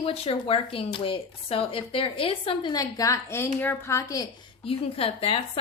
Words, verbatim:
what you're working with. So if there is something that got in your pocket, you can cut that side.